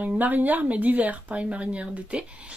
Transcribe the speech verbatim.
Une marinière mais d'hiver, pas une marinière d'été.